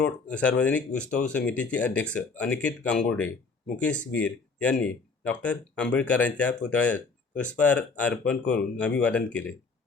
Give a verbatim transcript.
सार्वजनिक उत्सव समितीचे अध्यक्ष अनिकेत कांगोर्डे मुकेश वीर यांनी डॉक्टर आंबेडकरांच्या पुतळ्यास पुष्पहार अर्पण करून अभिवादन केले।